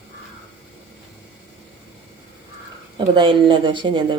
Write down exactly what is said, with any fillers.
അപ്പോൾ ഇതാ എല്ലാ ദോശയും ഞാൻ